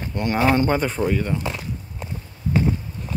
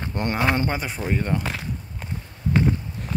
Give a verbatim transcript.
Long Island weather for you, though.